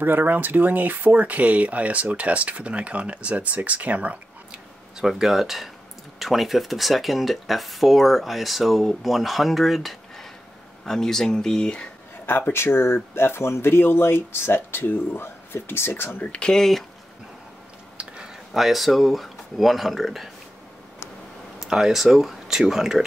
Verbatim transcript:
got around to doing a four K I S O test for the Nikon Z six camera. So I've got twenty-fifth of a second f four I S O one hundred. I'm using the Aperture f one video light set to fifty-six hundred K. I S O one hundred. I S O two hundred.